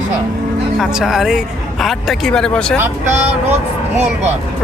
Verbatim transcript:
আচ্ছা, আর এই হাটটা কি বারে বসে? হাটটা রোজ মঙ্গলবার।